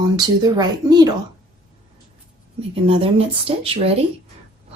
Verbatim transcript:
onto the right needle. Make another knit stitch. Ready?